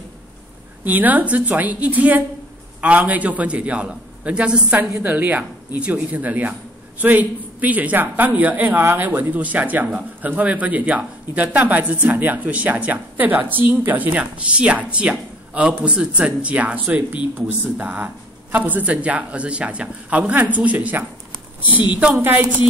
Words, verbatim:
你呢只转移一天 ，R N A 就分解掉了。人家是三天的量，你只有一天的量，所以 B 选项，当你的 mRNA 稳定度下降了，很快被分解掉，你的蛋白质产量就下降，代表基因表现量下降，而不是增加，所以 B 不是答案，它不是增加，而是下降。好，我们看 D 选项，启动该基因。